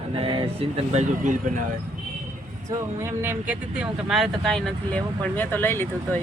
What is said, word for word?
અને ચિંતનભાઈ જો બિલ બનાવે જો હું એમને એમ કહેતી હતી હું કે મારે તો કાંઈ નથી લેવું, પણ મેં તો લઈ લીધું તો